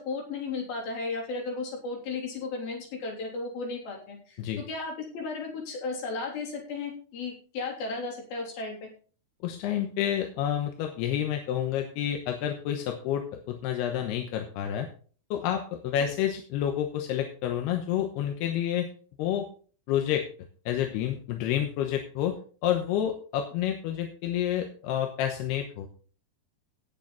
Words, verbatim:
Support नहीं मिल पाता है या फिर अगर वो सपोर्ट के लिए किसी को कन्विंस भी करते हैं तो वो हो नहीं पाते हैं। तो जी। क्या आप इसके बारे में कुछ अ, सलाह दे सकते हैं कि क्या करा जा सकता है उस टाइम पे? उस टाइम पे अ, मतलब यही मैं कहूँगा कि अगर कोई सपोर्ट उतना ज़्यादा नहीं कर पा रहा है, तो आप वैसे ज लोगों को सेलेक्ट करो ना जो उनके लिए वो project as a dream dream project हो और वो अपने प्रोजेक्ट के लिए अ, पैशनेट हो।